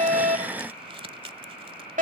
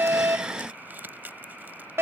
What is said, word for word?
(no speech)